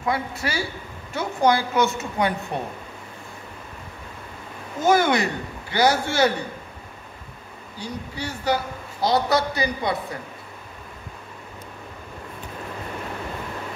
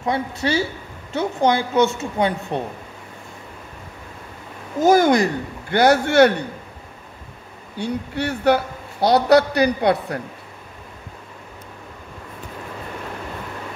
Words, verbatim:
point three to point, close to zero point four. We will gradually increase the further ten percent.